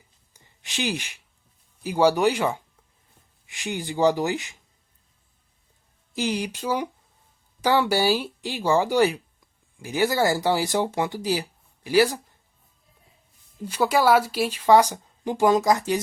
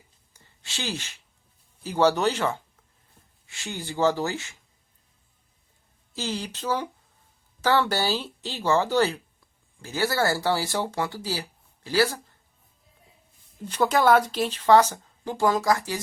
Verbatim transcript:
x igual a dois, ó. X igual a dois. E y também igual a dois. Beleza, galera? Então, esse é o ponto D. Beleza? De qualquer lado que a gente faça no plano cartesiano.